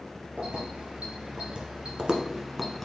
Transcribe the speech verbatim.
(no speech)